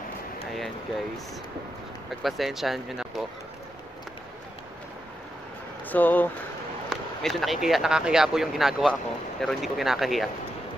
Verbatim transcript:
Ayan guys. Pagpasensyahan nyo na po. So, medyo nakikaya, nakakaya po yung ginagawa ko. Pero hindi ko kinakahiya.